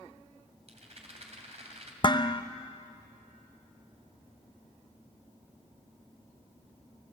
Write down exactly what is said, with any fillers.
(no speech)